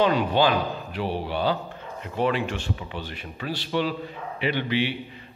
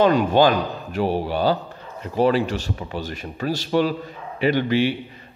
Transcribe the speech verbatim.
on one जो होगा according to superposition principle, it will be